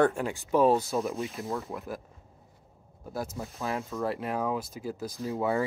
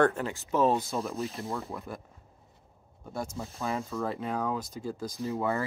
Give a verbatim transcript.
and exposed so that we can work with it. But that's my plan for right now, is to get this new wiring